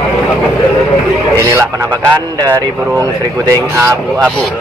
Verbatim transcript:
Inilah penampakan dari burung serikuting abu-abu.